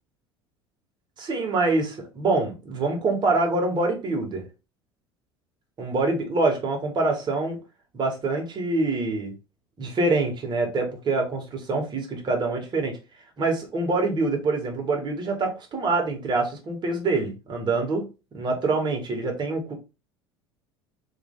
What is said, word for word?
Sim, mas, bom, vamos comparar agora um bodybuilder. Um body, lógico, é uma comparação bastante diferente, né? Até porque a construção física de cada um é diferente. Mas um bodybuilder, por exemplo, o bodybuilder já está acostumado, entre aspas, com o peso dele, andando naturalmente. Ele já tem um, cu-